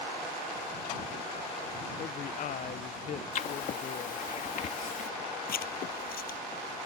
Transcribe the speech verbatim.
Every eye was bent toward the door.